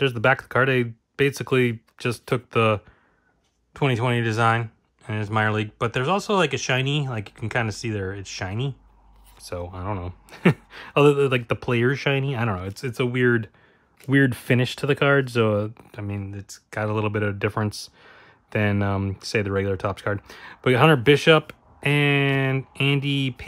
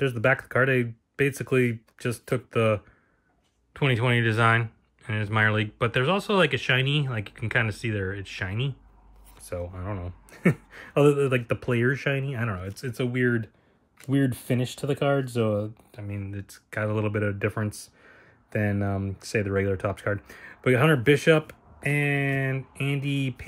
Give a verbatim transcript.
There's the back of the card. They basically just took the twenty twenty design and it's minor league. But there's also like a shiny, like you can kind of see there, it's shiny. So I don't know. Other like the player shiny, I don't know. It's it's a weird, weird finish to the card. So uh, I mean, it's got a little bit of difference than um, say the regular Topps card. But Hunter Bishop and Andy